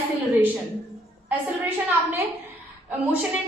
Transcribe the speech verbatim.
acceleration, acceleration आपने motion and